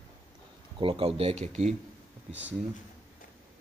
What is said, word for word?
Vou colocar o deck aqui, a piscina.